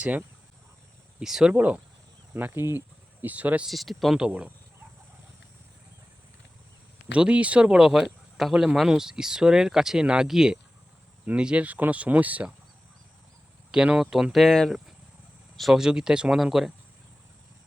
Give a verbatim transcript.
ঈশ্বর বড় নাকি ঈশ্বরের সৃষ্টি তন্ত্র বড়? যদি ঈশ্বর বড় হয় তাহলে মানুষ ঈশ্বরের কাছে না গিয়ে নিজের কোনো সমস্যা কেন তন্ত্রের সহযোগিতায় সমাধান করে?